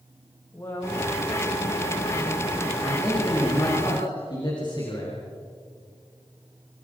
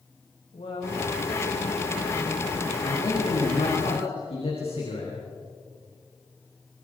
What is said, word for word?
Well, I think it was my father. He lit a cigarette.